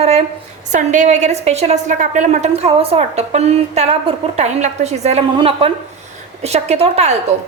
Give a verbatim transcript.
Sunday वगैरे special असलं का आपल्याला मटण खावं असं वाटतं, पण त्याला भरपूर टाईम लागतो शिजायला, म्हणून आपण शक्यतो टाळतो.